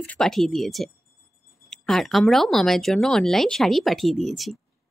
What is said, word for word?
Gift পাঠিয়ে দিয়েছে। আর আমরাও মামার জন্য অনলাইন শাড়ি পাঠিয়ে দিয়েছি।